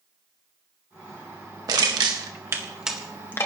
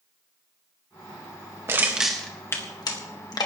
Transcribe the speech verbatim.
(no speech)